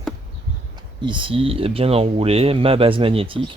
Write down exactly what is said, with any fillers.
Ici, bien enroulée, ma base magnétique.